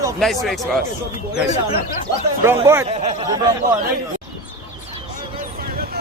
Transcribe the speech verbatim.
Nice race, boss. Nice. Brongbort. Brongbort.